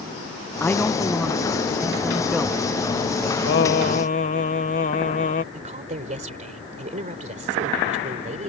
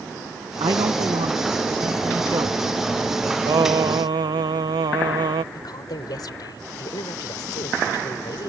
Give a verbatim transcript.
I don't belong here. You don't. Uh... I called there yesterday, and it was after that silly catchphrase lady